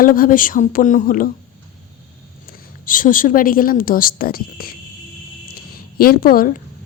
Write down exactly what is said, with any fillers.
ভালোভাবে সম্পন্ন হলো। শ্বশুরবাড়ি গেলাম দশ তারিখ। এরপর